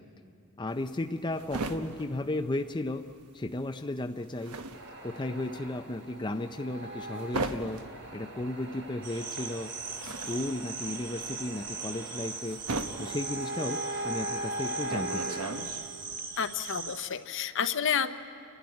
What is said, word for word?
আর এই স্মৃতিটা কখন কিভাবে হয়েছিল সেটাও আসলে জানতে চাই। কোথায় হয়েছিল, আপনার কি গ্রামে ছিল নাকি শহরে ছিল, এটা কোন ঋতুতে হয়েছিল, স্কুল নাকি ইউনিভার্সিটি নাকি কলেজ লাইফে, তো সেই জিনিসটাও আমি আপনার কাছ থেকে একটু জানতে চাই। আচ্ছা, অবশ্যই। আসলে